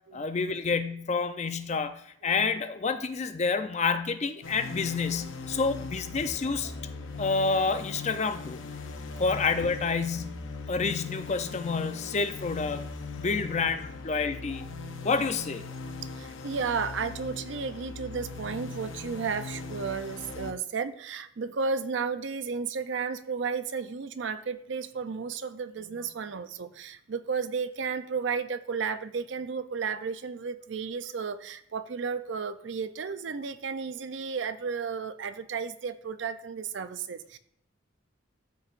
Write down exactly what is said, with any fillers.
uh, we will get from Insta. And one thing is there, marketing and business. So business used uh, Instagram too for advertise, uh, reach new customers, sell product, build brand loyalty. What do you say? Yeah, I totally agree to this point what you have uh, s- uh, said, because nowadays Instagrams provides a huge marketplace for most of the business one also, because they can provide a collab they can do a collaboration with various uh, popular uh, creators, and they can easily adver- advertise their products and their services.